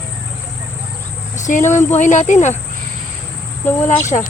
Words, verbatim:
Masaya naman buhay natin ah. Nang wala siya.